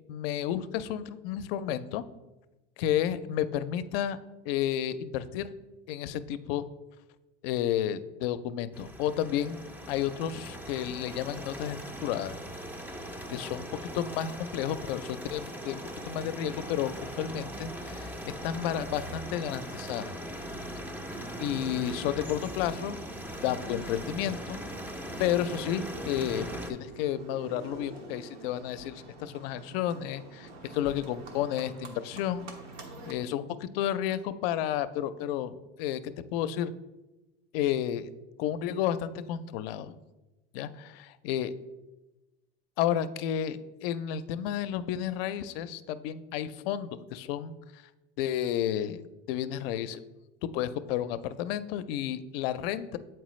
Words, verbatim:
me busques un, un instrumento que me permita eh, invertir en ese tipo eh, de documentos. O también hay otros que le llaman notas estructuradas, que son un poquito más complejos, pero son de, de un poquito más de riesgo, pero usualmente están para, bastante garantizadas y son de corto plazo, dan buen rendimiento, pero eso sí, eh, tienes que madurarlo bien, porque ahí sí te van a decir, estas son las acciones, esto es lo que compone esta inversión. Eh, son un poquito de riesgo para, pero, pero eh, ¿qué te puedo decir? Eh, con un riesgo bastante controlado, ¿ya? Eh, ahora que en el tema de los bienes raíces, también hay fondos que son de, de bienes raíces. Tú puedes comprar un apartamento y la renta